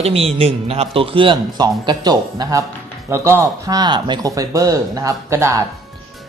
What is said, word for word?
จะมีหนึ่งนะครับตัวเครื่องสองกระจกนะครับแล้วก็ผ้าไมโครไฟเบอร์นะครับกระดาษ